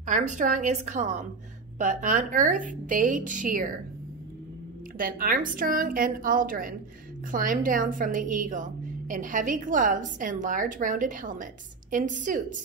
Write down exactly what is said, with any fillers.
Armstrong is calm, but on Earth they cheer. Then Armstrong and Aldrin climbed down from the Eagle in heavy gloves and large rounded helmets, in suits